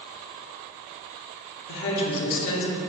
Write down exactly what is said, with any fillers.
The hedge was extensively